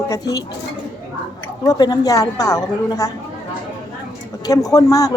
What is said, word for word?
กะทิหรือว่าเป็นน้ำยาหรือเปล่าก็ไม่รู้นะคะเข้มข้นมากเลย